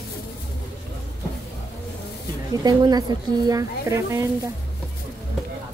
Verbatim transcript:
Aquí tengo una sequía tremenda.